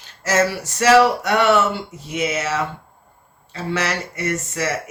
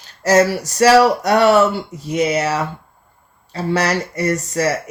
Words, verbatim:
Um, so, um, yeah, a man is uh,